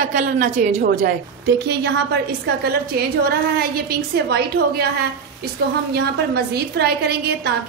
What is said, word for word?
Colour ना change हो जाए। देखिए यहाँ पर इसका कलर चेंज हो रहा है, ये पिंक से वाइट हो गया है। इसको हम यहाँ पर मजीद फ्राई करेंगे ताकि